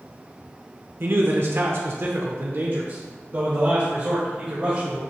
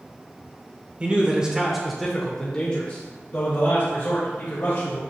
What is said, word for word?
He knew that his task was difficult and dangerous, though in the last resort he could rush to the